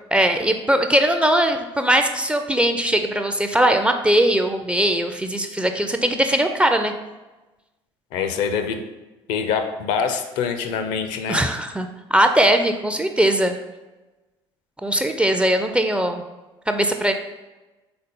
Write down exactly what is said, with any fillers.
É, e por- querendo ou não, por mais que o seu cliente chegue pra você e fale, ah, eu matei, eu roubei, eu fiz isso, fiz aquilo, você tem que defender o cara, né? Aí isso aí deve pegar bastante na mente, né? Ah, deve, com certeza. Com certeza. Eu não tenho cabeça pra